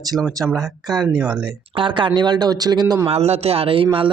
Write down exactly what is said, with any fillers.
ছিলাম হচ্ছে আমরা কার্নিভালে। আর কার্নিভালটা হচ্ছিল কিন্তু মালদাতে, আর এই মালদা